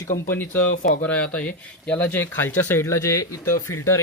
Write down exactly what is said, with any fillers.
कंपनीचं फॉगर आहे. आता हे याला जे खालच्या साईडला जे इथं फिल्टर